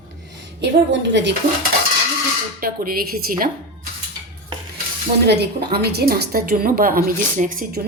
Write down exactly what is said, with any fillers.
এবার বন্ধুরা দেখুন আমি যে পুরটা করে রেখেছিলাম, বন্ধুরা দেখুন আমি যে নাস্তার জন্য বা আমি যে স্ন্যাক্সের জন্য